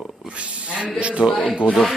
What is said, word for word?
что года